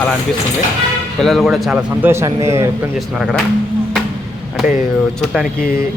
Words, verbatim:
అలా అనిపిస్తుంది. పిల్లలు కూడా చాలా సంతోషాన్ని వ్యక్తం చేస్తున్నారు అక్కడ, అంటే చూడటానికి